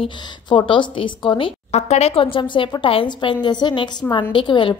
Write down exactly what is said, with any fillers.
Photos తీసుకొని అక్కడే కొంచెం సేపు టైం స్పెండ్ చేసి నెక్స్ట్ మండీకి వెళ్ళిపోయాం.